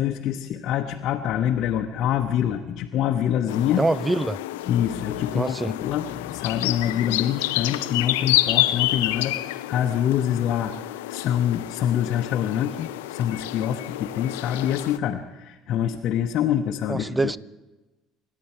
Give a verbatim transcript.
Eu esqueci. Ah, tipo, ah, tá, lembrei agora. É uma vila. É tipo uma vilazinha. É uma vila? Isso, é tipo Nossa. uma vila, sabe? É uma vila bem distante, que não tem porta, não tem nada. As luzes lá são, são dos restaurantes, são dos quiosques que tem, sabe? E assim, cara, é uma experiência única, sabe? Nossa, deve